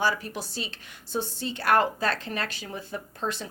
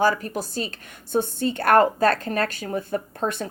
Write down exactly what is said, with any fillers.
A lot of people seek, so seek out that connection with the person